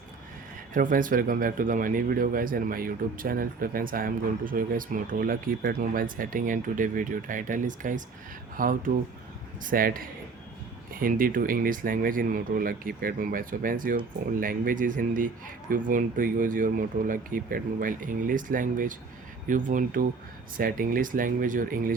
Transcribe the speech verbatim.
Hello friends, welcome back to the my new video guys and my YouTube channel. Today friends, I am going to show you guys Motorola keypad mobile setting, and today video title is guys how to set Hindi to English language in Motorola keypad mobile. So friends, your phone language is Hindi, you want to use your Motorola keypad mobile English language, you want to set English language or English